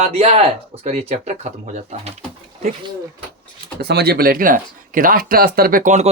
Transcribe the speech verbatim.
दिया है उसका ये चैप्टर खत्म हो जाता है। ठीक, तो समझिए पहले ठीक ना कि राष्ट्र स्तर पे कौन कौन